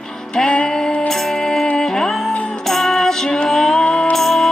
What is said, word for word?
選んだ